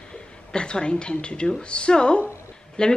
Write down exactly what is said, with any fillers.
that's what I intend to do. So let me